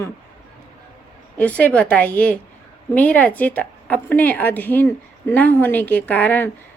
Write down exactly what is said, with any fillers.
उसे बताइए, मेरा चित्त अपने अधीन न होने के कारण